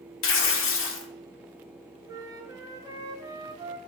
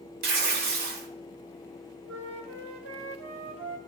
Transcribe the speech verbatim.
(no speech)